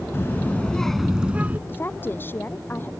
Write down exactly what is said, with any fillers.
That dish yet? I have